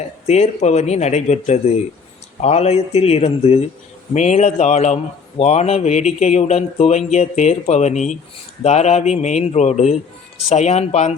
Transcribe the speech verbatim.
தேர்பவனி நடைபெற்றது. ஆலயத்தில் இருந்து மேளதாளம் வான வேடிக்கையுடன் துவங்கிய தேர்பவனி Dharavi main road, cyan Pant